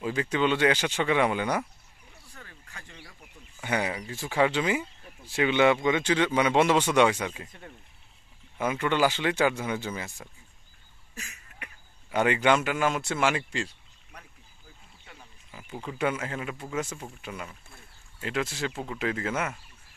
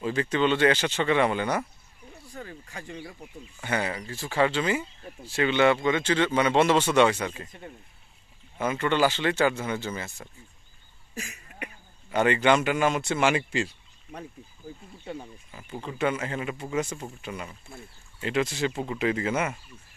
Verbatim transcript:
ওই ব্যক্তি বললো যে এরশাদ সরকারের আমলে না? হ্যাঁ, কিছু খাস জমি সেগুলা করে চুরি মানে বন্দোবস্ত দেওয়া হয়েছে আর কি। কারণ টোটাল আসলেই চার ধরনের জমি আছে আর কি। আর এই গ্রামটার নাম হচ্ছে মানিকপীর। পুকুরটার এখানে একটা পুকুর আছে, পুকুরটার নামে এটা হচ্ছে সেই পুকুরটা এইদিকে না।